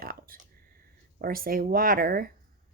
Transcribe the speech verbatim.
out. Or say water